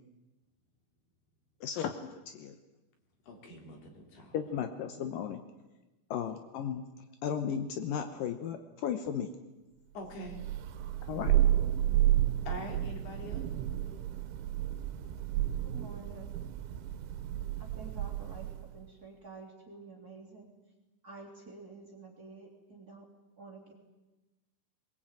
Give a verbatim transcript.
So I'll give it to you. Okay, Mother Newton. That's my testimony. Uh, um, I don't need to not pray, but pray for me. Okay. All right. All right. Anybody else? Good morning. I thank God for life, health, and strength. God is truly amazing. I too is in my bed and don't want to get